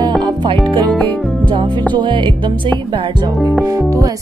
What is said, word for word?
आप फाइट करोगे या फिर जो है एकदम से ही बैठ जाओगे। तो